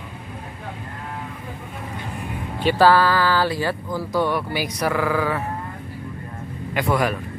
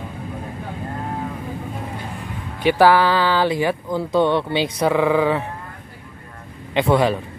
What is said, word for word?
Kita lihat untuk mixer Evo Halo.